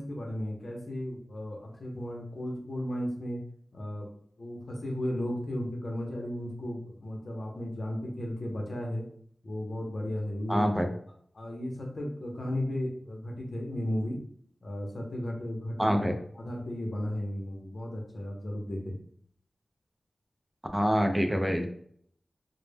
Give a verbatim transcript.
के बारे में कैसे अ, अक्षय कुमार कोल कोल माइंस में अ, वो फँसे हुए लोग थे, उनके कर्मचारी उनको मतलब आपने जान पे खेल के बचाया है, वो बहुत बढ़िया है। ये हाँ भाई। अ, ये सत्य क कहानी पे अ, घटित है ये मूवी। अ, सत्य घट घटना हाँ भाई। के आधार पे ये बना है ये मूवी, बहुत अच्छा है, आप ज़रूर देखें। हाँ ठीक है भाई।